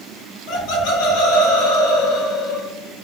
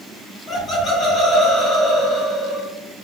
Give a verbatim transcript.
(no speech)